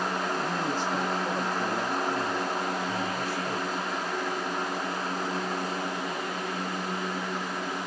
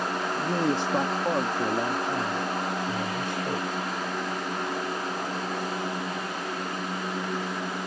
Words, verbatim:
really stuck hard for a long time. Yeah, that's true.